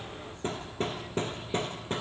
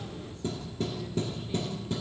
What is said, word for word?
(no speech)